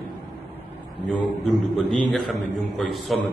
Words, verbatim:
ñu dund ko nii nga xam ne ñu ngi koy sonn